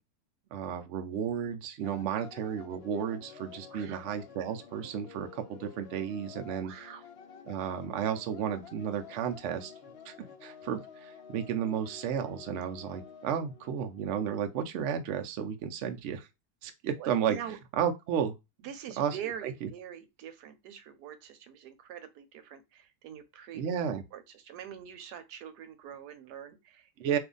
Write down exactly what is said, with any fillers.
uh, rewards, you know, monetary rewards for just being a high salesperson for a couple different days, and then, um, I also wanted another contest for making the most sales, and I was like, "Oh, cool," you know, and they're like, "What's your address so we can send you this gift?" Well, I'm like, now "Oh, cool. this is Awesome, very, thank you." very different. This reward system is incredibly different than your previous Yeah. reward system. I mean, you saw children grow and learn. Yeah.